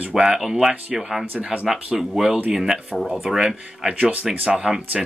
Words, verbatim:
where unless Johansson has an absolute worldie in net for Rotherham, I just think Southampton